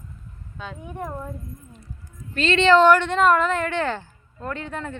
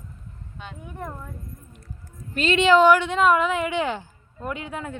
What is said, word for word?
video ஓடுதுன்னா அவ்வளோதான் எடு, ஓடிட்டு தானே